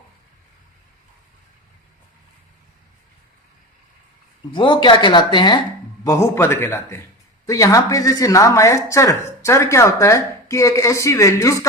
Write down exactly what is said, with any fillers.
वो क्या कहलाते हैं? बहुपद कहलाते हैं। तो यहाँ पे जैसे नाम आया चर, चर क्या होता है कि एक ऐसी वैल्यू